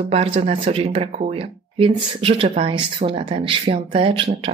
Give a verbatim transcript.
bardzo na co dzień brakuje. Więc życzę Państwu na ten świąteczny czas